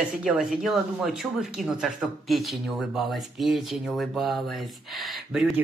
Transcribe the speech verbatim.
Сидела, сидела, думаю, что бы вкинуться, чтоб печень улыбалась, печень улыбалась, брюдик